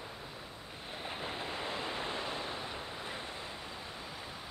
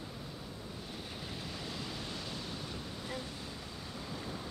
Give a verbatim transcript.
(no speech)